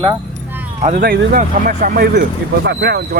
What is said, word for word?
அதுதான் இதுதான் செம்ம செம்ம இது இப்போ தான் பேர் வந்து